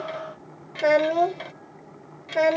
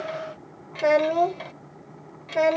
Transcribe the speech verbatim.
Mami, mami.